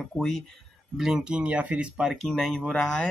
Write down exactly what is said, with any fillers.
कोई ब्लिंकिंग या फिर स्पार्किंग नहीं हो रहा है।